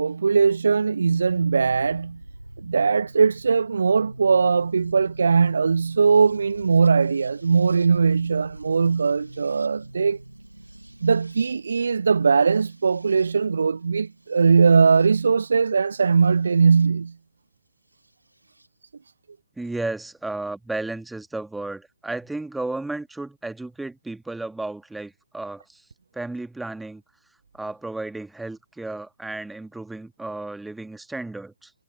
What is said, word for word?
Population isn't bad. That it's a more uh, people can also mean more ideas, more innovation, more culture. They the key is the balanced population growth with uh, resources and simultaneously. Yes, uh, balance is the word. I think government should educate people about like uh, family planning, uh, providing health care, and improving uh, living standards.